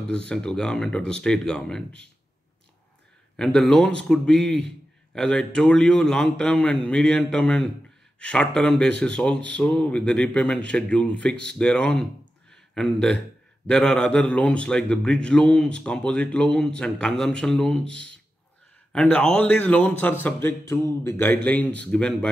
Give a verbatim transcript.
the central government or the state governments. And the loans could be, as I told you, long-term and medium-term and short-term basis also, with the repayment schedule fixed thereon. And uh, there are other loans like the bridge loans, composite loans and consumption loans. And all these loans are subject to the guidelines given by